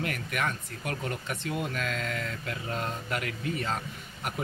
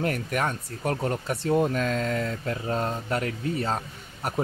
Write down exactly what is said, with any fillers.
Anzi, colgo l'occasione per dare il via